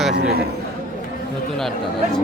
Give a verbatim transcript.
নতুন আটটা